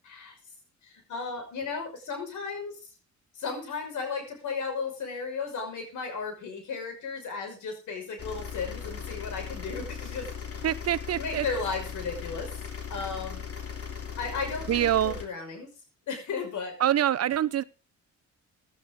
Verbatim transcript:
Uh, you know, sometimes sometimes I like to play out little scenarios. I'll make my RP characters as just basic little Sims and see what I can do to just make their lives ridiculous. Um, I I don't do the full Real. drownings, but Oh, no, I don't do